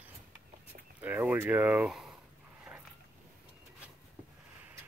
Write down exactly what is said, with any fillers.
There we go.